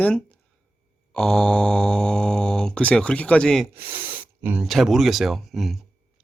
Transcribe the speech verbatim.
어 글쎄요. 그렇게까지 음 잘 모르겠어요. 음.